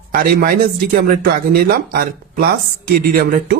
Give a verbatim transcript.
আর এই minus D কে আমরা একটু আগে নিলাম আর প্লাস কে ডি আমরা একটু